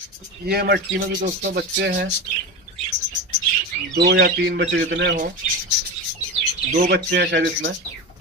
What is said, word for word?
ये मटकी में भी दोस्तों बच्चे हैं, दो या तीन बच्चे जितने हों, दो बच्चे हैं शायद इसमें।